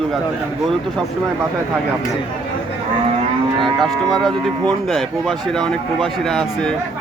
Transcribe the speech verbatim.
গরু তো সবসময় বাসায় থাকে আপনার। কাস্টমাররা যদি ফোন দেয়, প্রবাসীরা অনেক প্রবাসীরা আছে